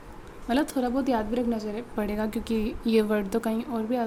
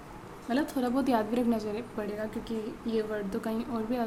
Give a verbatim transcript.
मतलब थोड़ा बहुत याद भी रखना पड़ेगा क्योंकि ये वर्ड तो कहीं और भी